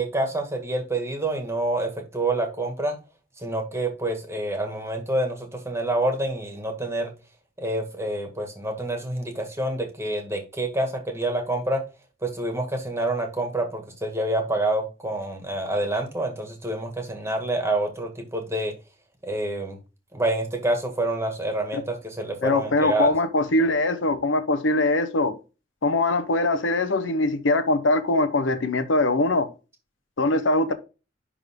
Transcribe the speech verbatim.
qué casa sería el pedido y no efectuó la compra, sino que pues eh, al momento de nosotros tener la orden y no tener eh, eh, pues no tener sus indicación de que de qué casa quería la compra, pues tuvimos que asignar una compra porque usted ya había pagado con eh, adelanto, entonces tuvimos que asignarle a otro tipo de eh, vaya, en este caso fueron las herramientas que se le fueron pero pero ¿cómo es posible eso? ¿Cómo es posible eso? ¿Cómo van a poder hacer eso sin ni siquiera contar con el consentimiento de uno? ¿Dónde está